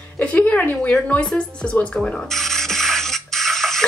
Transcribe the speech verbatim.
If you hear any weird noises, this is what's going on.